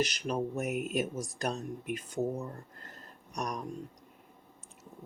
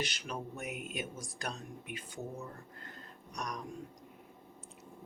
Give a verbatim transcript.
traditional way it was done before. Um,